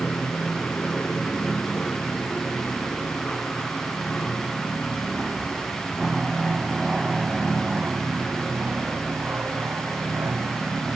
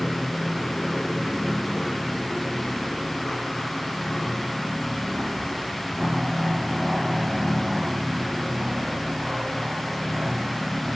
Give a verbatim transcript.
(no speech)